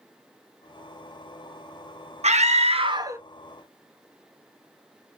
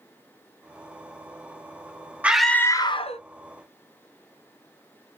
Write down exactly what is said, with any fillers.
(no speech)